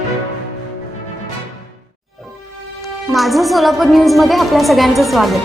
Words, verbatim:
माझं सोलापूर न्यूजमध्ये आपल्या सगळ्यांचं स्वागत.